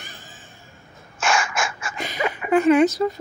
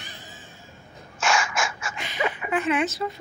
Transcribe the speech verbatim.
احنا نشوف